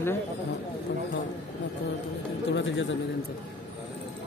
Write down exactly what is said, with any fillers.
थोड़ा तेजाब त्यांचा